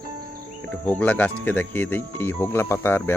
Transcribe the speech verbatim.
একটু হোগলা গাছকে দেখিয়ে দিই। এই হোগলা পাতার